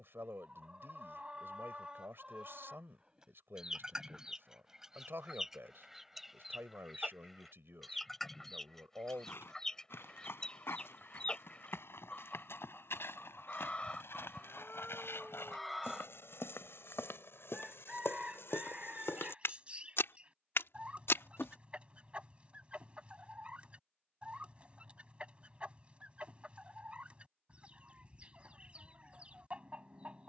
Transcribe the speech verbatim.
"The fellow at Dundee is Michael Carstairs' son," exclaimed Mister Portlethorpe. "And talking of beds, it's time I was showing you to yours. Now we were all..."